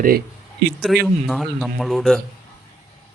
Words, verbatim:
ഇത്രയും നാൾ നമ്മളോട്